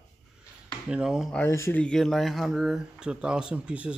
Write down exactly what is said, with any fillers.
You know, I usually get nine hundred to a thousand pieces